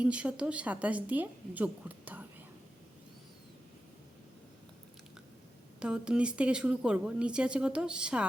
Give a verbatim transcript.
তিনশত সাতাশ দিয়ে যোগ করতে হবে। তো নিচ থেকে শুরু করব। নিচে আছে কত সাত,